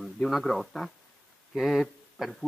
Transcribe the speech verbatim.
di una grotta che per